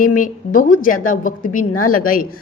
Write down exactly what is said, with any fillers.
में बहुत ज़्यादा वक्त भी ना लगाए